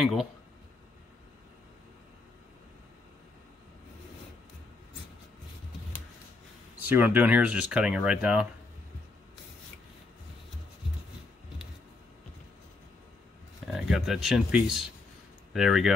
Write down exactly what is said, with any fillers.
angle. See what I'm doing here is just cutting it right down. And I got that chin piece. There we go.